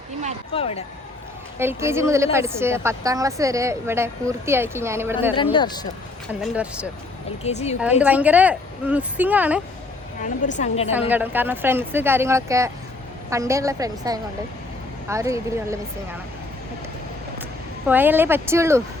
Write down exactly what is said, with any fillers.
L K G മുതൽ പഠിച്ച് പത്താം ക്ലാസ് വരെ ഇവിടെ പൂർത്തിയാക്കി ഞാൻ ഇവിടെ പന്ത്രണ്ട് വർഷം പന്ത്രണ്ട് വർഷം എൽ കെ ജി അതുകൊണ്ട് ഭയങ്കര മിസ്സിങ് ആണ്. സങ്കടം കാരണം ഫ്രണ്ട്സ് കാര്യങ്ങളൊക്കെ പണ്ടേ ഉള്ള ഫ്രണ്ട്സ് ആയതുകൊണ്ട് ആ ഒരു രീതിയിൽ നല്ല മിസ്സിങ് ആണ്. പോയാലേ പറ്റുള്ളൂ.